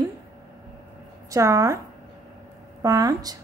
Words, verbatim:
चार पाँच